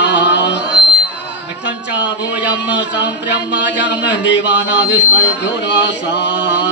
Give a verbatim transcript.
मिठंचा भोजम सांप्रम जन्म दीवाना विस्तर